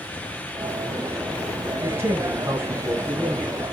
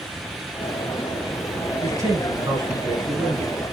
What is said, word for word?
Okay,